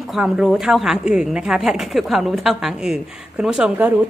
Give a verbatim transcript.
ความรู้เท่าหางอึ่งนะคะแพทย์ก็คือความรู้เท่าหางอึ่งคุณผู้ชมก็รู้